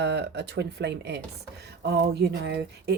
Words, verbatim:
a, a twin flame is. Oh, you know, it